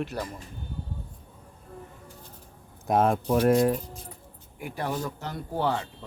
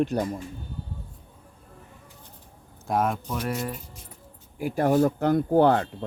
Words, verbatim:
উঠলাম তারপরে এটা হলো কাঙ্কুয়াট।